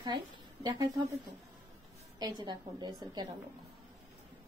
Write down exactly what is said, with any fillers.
খাই দেখাইতে হবে তো। এই যে দেখো ড্রেসের ক্যাটালগ,